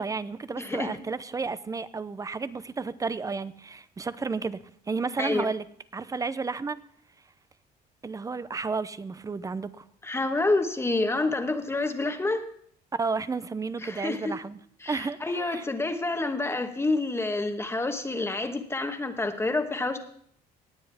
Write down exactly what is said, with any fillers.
يعني ممكن تبقى بس تبقى اختلاف شويه اسماء او حاجات بسيطه في الطريقه يعني، مش اكتر من كده. يعني مثلا ايوه. هقول لك، عارفه العيش باللحمه اللي هو بيبقى حواوشي المفروض عندكم؟ حواوشي، اه انت عندكم طلوع عيش بلحمه. اه احنا مسمينه كده عيش باللحمه. ايوه تصدقي فعلا بقى في ال- الحواوشي العادي بتاعنا احنا بتاع القاهره، وفي حواوشي